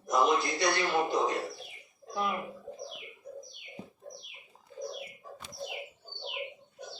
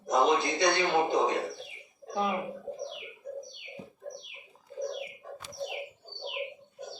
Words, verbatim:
वो जीते जी मुक्त हो गया।